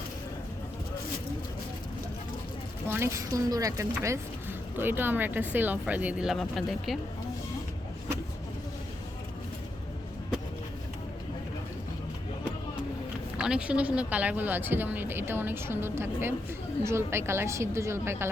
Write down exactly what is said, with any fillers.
অনেক সুন্দর একটা ড্রেস। তো এটা আমরা একটা সেল অফার দিয়ে দিলাম আপনাদেরকে। অনেক সুন্দর সুন্দর কালারগুলো আছে, যেমন এটা এটা অনেক সুন্দর থাকবে, জলপাই কালার, সিদ্ধ জলপাই কালার।